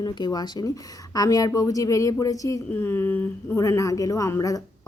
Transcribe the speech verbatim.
কেউ আসেনি। আমি আর প্রভুজি বেরিয়ে পড়েছি, ওরা না গেলেও আমরা